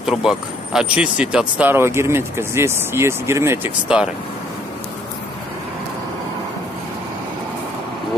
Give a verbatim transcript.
трубок, очистить от старого герметика. Здесь есть герметик старый.